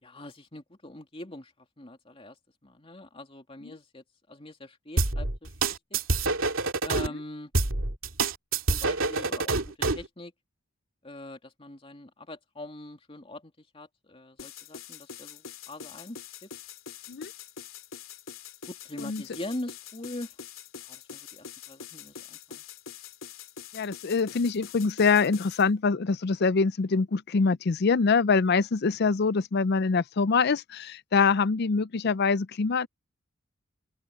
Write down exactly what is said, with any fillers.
Ja, sich 'ne gute Umgebung schaffen als allererstes Mal, ne? Also, bei mir Mhm. ist es jetzt also, mir ist der Stehschreibtisch wichtig. Ähm, zum Beispiel oder auch gute Technik, äh, dass man seinen Arbeitsraum schön ordentlich hat, äh, solche Sachen, das wäre so Phase eins, Tipp. Mhm. Gut Und klimatisieren ist cool. Ja, das wären so die ersten zwei Sachen, die mir so einfallen. Ja, das, äh, finde ich übrigens sehr interessant, wa dass du das erwähnst mit dem gut klimatisieren, ne? Weil meistens ist ja so, dass wenn man in der Firma ist, da haben die möglicherweise Klima